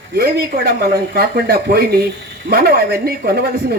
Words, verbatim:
ఏవి కూడా మనం కాకుండా పోయినాయి. మనం అవన్నీ కొనవలసిన